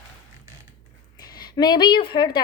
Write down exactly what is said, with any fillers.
Maybe you've heard that